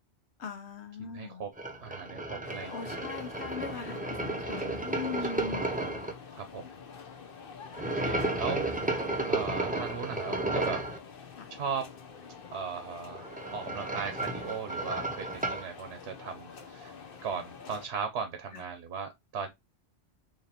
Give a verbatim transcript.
อ่กินให้าครบอาหารให้ครบอะไรโอ้ใช่ใช่เรื่องอาหารครับผมแล้วทางนู้นนะครับจะแบบชอบออกกำลังกายคาร์ดิโอหรือว่าเป็นยังไงพวกนั้นจะทำก่อนตอนเช้าก่อนไปทำงานหรือว่าตอน